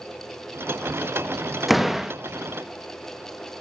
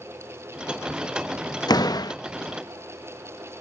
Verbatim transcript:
(no speech)